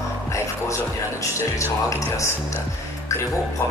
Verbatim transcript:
라이프 고즈온이라는 주제를 정하게 되었습니다. 그리고